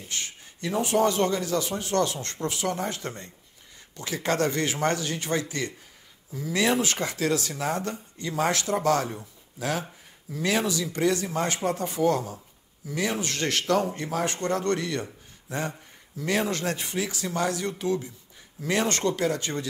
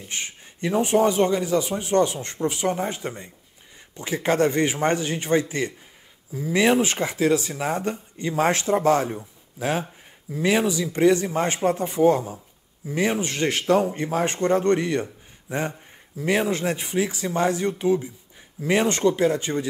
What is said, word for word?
E não são as organizações só, são os profissionais também. Porque cada vez mais a gente vai ter menos carteira assinada e mais trabalho, né? Menos empresa e mais plataforma, menos gestão e mais curadoria, né? Menos Netflix e mais YouTube, menos cooperativa de